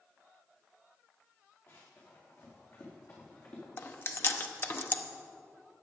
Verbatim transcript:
(no speech)